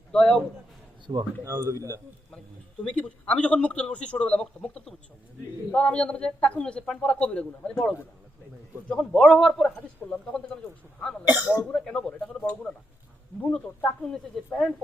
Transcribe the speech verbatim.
দয়াও সুবহানাল্লাহ। মানে তুমি কি বুঝছো? আমি যখন মুক্ত করছি ছোটবেলা মুক্ত মুক্ত তো বুঝছো, তখন আমি জানতাম যে টাকুন হয়েছে পান পড়া কবিরা গুনাহ, মানে বড় গুনাহ। যখন বড় হওয়ার পরে হাদিস পড়লাম তখন থেকে আমি সুবহানাল্লাহ বড় গুনাহ কেন বলে, এটা আসলে বড় গুনাহ না, মূলত টাকুন হয়েছে যে প্যান্ট